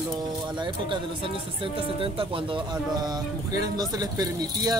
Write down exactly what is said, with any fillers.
A la época de los años sesenta, setenta, cuando a las mujeres no se les permitía